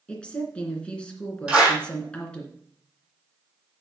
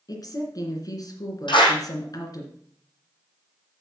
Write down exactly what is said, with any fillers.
accepting a few school books and some out of